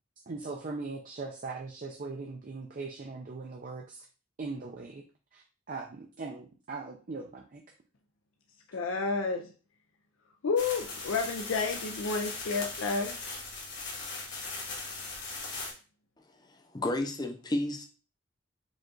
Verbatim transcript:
And so for me, it's just that it's just waiting, being patient, and doing the works in the wait. Um, and I'll yield my mic. It's good. Woo! Reverend Jay, did you want to share, sir? Grace and peace